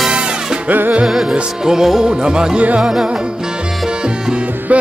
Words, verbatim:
Eres como una mañana